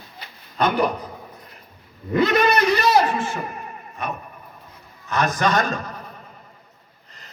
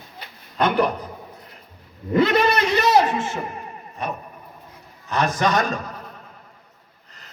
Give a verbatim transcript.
አምጧት። ወደ ላይ ይላል አዎ አዛሃለሁ